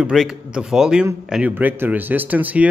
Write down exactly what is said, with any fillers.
You break the volume and you break the resistance here.